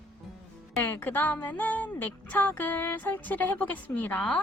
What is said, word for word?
네, 그 다음에는 넥착을 설치를 해보겠습니다.